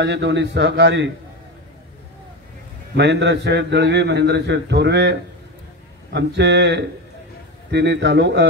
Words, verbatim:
माझे दोन्ही सहकारी महेंद्र शेठ दळवी, महेंद्र शेठ थोरवे, आमचे तिन्ही तालुका